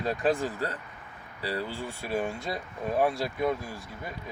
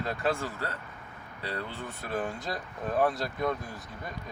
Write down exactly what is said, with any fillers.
kazıldı e, uzun süre önce. E, ancak gördüğünüz gibi